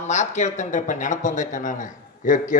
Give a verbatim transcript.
ಮಾತು ಕೇಳ್ತೇನ್ರಿಪ್ಪ, ನೆನಪು ಬಂದೈತೆ ನಾನು.